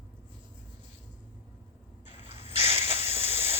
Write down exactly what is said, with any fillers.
(no speech)